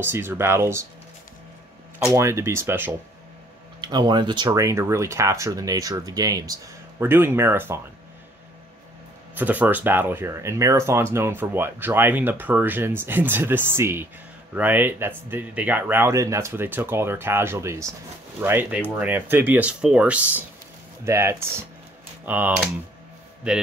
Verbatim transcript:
Caesar battles. I wanted it to be special. I wanted the terrain to really capture the nature of the games. We're doing Marathon for the first battle here. And Marathon's known for what? Driving the Persians into the sea, right? That's they, they got routed, and that's where they took all their casualties, right? They were an amphibious force that... Um,